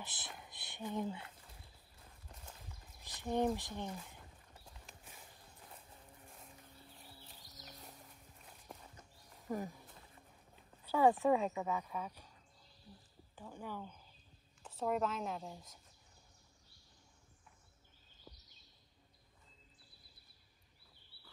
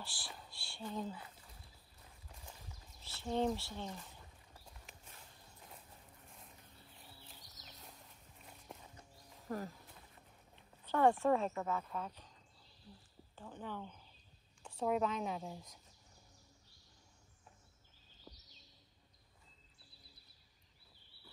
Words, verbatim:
Shame. Shame, shame. Hmm. It's not a thru hiker backpack. Don't know what the story behind that is.